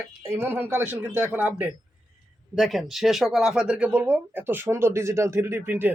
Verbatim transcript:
ইমন home collection কিন্তু এখন update. দেখেন সে সকল আফাদেরকে বলবো এত সুন্দর ডিজিটাল থ্রি ডি প্রিন্টের